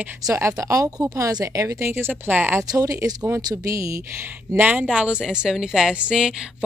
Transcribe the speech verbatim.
So after all coupons and everything is applied, I told it it's going to be nine dollars and seventy-five cents.